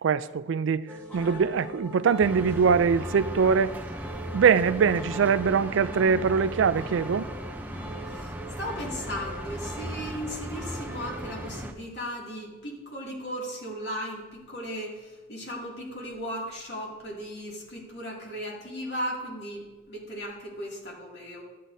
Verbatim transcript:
questo, quindi non dobbia- ecco, l'importante è individuare il settore. Bene, bene, ci sarebbero anche altre parole chiave, chiedo? Stavo pensando, e se inserissimo anche la possibilità di piccoli corsi online, piccole, diciamo, piccoli workshop di scrittura creativa, quindi mettere anche questa come